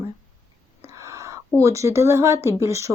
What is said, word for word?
Отже, делегати більшого